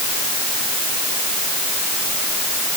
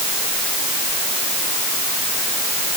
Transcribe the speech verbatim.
(no speech)